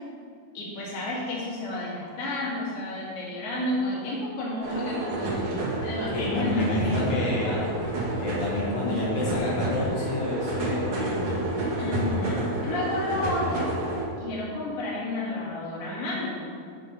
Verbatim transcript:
Y pues sabes que eso se va desgastando, se va deteriorando con el tiempo, por mucho que tú le Sí, mantengas me, me la imagino calidad. que, claro, que también cuando ya empieza a gastar propósito eso. Luego lo otro, quiero comprarme una lavadora a mano.